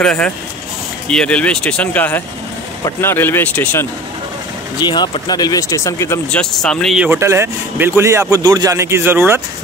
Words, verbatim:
है ये railway station का है, पटना रेलवे स्टेशन। जी हाँ, पटना रेलवे स्टेशन के एकदम जस्ट सामने ये होटल है। बिल्कुल ही आपको दूर जाने की ज़रूरत